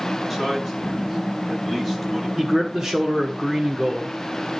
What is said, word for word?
Sides, at least twenty. He gripped the shoulder of green and gold.